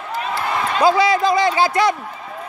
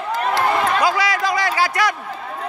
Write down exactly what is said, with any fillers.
Bốc lên, bốc lên, gạt chân.